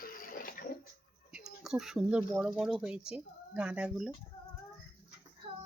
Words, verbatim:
খুব সুন্দর বড় বড় হয়েছে গাঁদাগুলো।